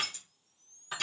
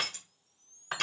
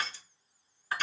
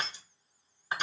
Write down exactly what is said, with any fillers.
(no speech)